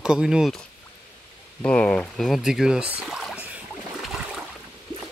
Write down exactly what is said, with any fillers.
Encore une autre. Oh, vraiment dégueulasse.